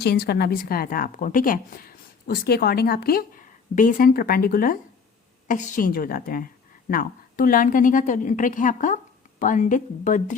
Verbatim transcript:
Change करना भी सिखाया था आपको, ठीक है। उसके अकॉर्डिंग आपके बेस एंड परपेंडिकुलर एक्सचेंज हो जाते हैं। नाउ तो लर्न करने का ट्रिक है आपका पंडित बद्री